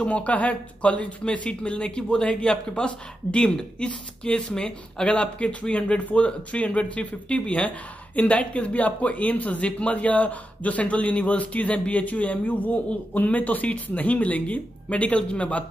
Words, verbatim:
जो मौका है कॉलेज में सीट मिलने की वो रहेगी आपके पास डीम्ड। इस केस में अगर आपके three hundred, four, three hundred, three fifty भी हैं, इन दैट केस भी आपको एम्स, जिपमर या जो सेंट्रल यूनिवर्सिटीज हैं, B H U, M you, वो उनमें तो सीट्स नहीं मिलेंगी। मेडिकल की मैं बात